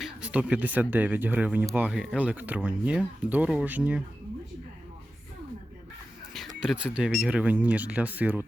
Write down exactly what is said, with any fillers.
сто п'ятдесят дев'ять гривень ваги електронні, дорожні. тридцять дев'ять гривень ніж для сиру